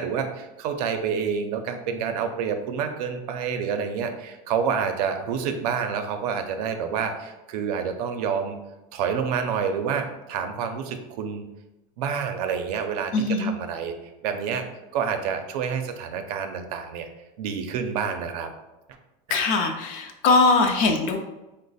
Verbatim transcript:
หรือว่าเข้าใจไปเองแล้วกันเป็นการเอาเปรียบคุณมากเกินไปหรืออะไรเงี้ยเขาก็อาจจะรู้สึกบ้างแล้วเขาก็อาจจะได้แบบว่าคืออาจจะต้องยอมถอยลงมาหน่อยหรือว่าถามความรู้สึกคุณบ้างอะไรอย่างเงี้ยเวลาที่อือฮึจะทำอะไรแบบเนี้ยก็อาจจะช่วยให้สถานการณ์ต่างๆเนี่ยดีขึ้นบ้างนะครับค่ะก็เห็นด้วย